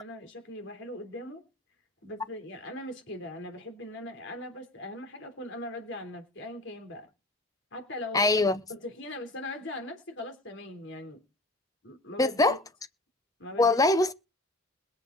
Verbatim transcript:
انا شكلي يبقى حلو قدامه. بس يعني انا مش كده، انا بحب ان انا انا بس اهم حاجه اكون انا راضيه عن نفسي ايا كان بقى. حتى لو ايوه تخينه بس انا راضيه عن نفسي خلاص تمام يعني. ما بتضايق بالظبط. ما بتضايق والله بص